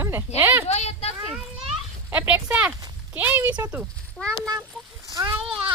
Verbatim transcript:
અમને હે જોઈ જ નથી એ પ્રેક્ષા ક્યાં આવી છો તું